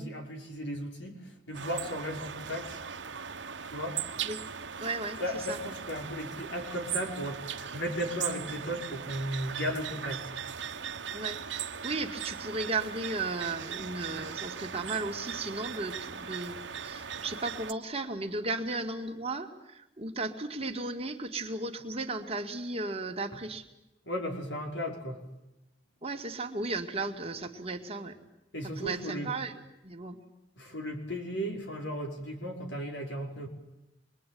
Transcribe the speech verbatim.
un peu utiliser les outils, de pouvoir se remettre en contact. Tu vois? Oui. Ouais, ouais. Là, ça, je pense que tu peux un peu les actes comme ça pour mettre d'accord avec les potes pour qu'on garde le contact. Ouais. Oui, et puis tu pourrais garder euh, une. Ça serait pas mal aussi, sinon, de. de je sais pas comment faire, mais de garder un endroit où tu as toutes les données que tu veux retrouver dans ta vie euh, d'après. Ouais, bah faut se faire un cloud, quoi. Ouais, c'est ça. Oui, un cloud, ça pourrait être ça, ouais. Et ça surtout, pourrait être sympa, le... mais bon. Faut le payer, enfin, genre, typiquement, quand tu arrives à quarante nœuds.